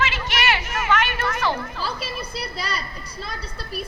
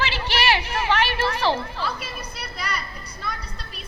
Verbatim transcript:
Nobody cares, so why you do so? How can you say that? It's not just a piece